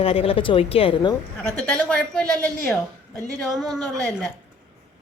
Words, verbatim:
കാര്യങ്ങളൊക്കെ ചോദിക്കുമായിരുന്നു. അകത്തിട്ടാലും കുഴപ്പമില്ലല്ലോ, വലിയ രോമമൊന്നും ഉള്ളതല്ല.